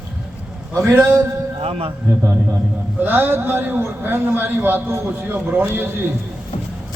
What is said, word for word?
અમીરજ આમાં કદાચ મારી ઓળખાણ મારી વાતો ઓછી અભરોણીએ છીએ